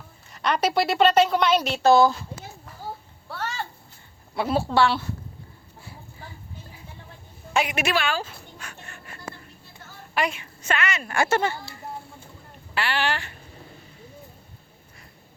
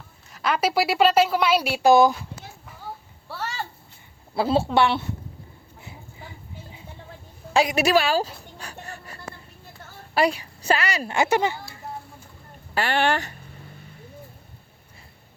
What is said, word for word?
Ate, pwede pala tayong kumain dito. Ayan, oo. Bang! Magmukbang. Magmukbang kayong dalawa dito. Ay, di wow? Tingnan ka lang muna ng pinya doon. Ay, saan? Ito na. Ah.